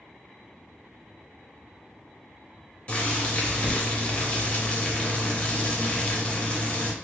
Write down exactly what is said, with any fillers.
(no speech)